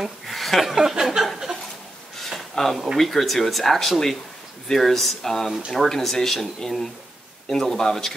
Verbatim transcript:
um, a week or two. It's actually, there's um, an organization in, in the Lubavitch